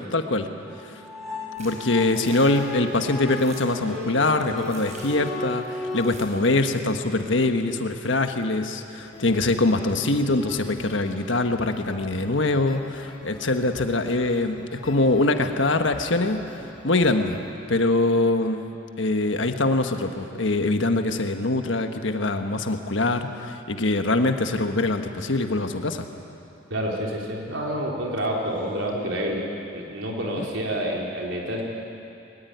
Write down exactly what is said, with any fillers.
Tal cual. Porque si no, el, el paciente pierde mucha masa muscular, después cuando despierta, le cuesta moverse, están súper débiles, súper frágiles, tienen que seguir con bastoncito, entonces hay que rehabilitarlo para que camine de nuevo, etcétera, etcétera. Eh, es como una cascada de reacciones muy grande, pero eh, ahí estamos nosotros, eh, evitando que se desnutra, que pierda masa muscular y que realmente se recupere lo antes posible y vuelva a su casa. Claro, sí, sí, sí. No, un trabajo, un trabajo que no conocía el, el detalle.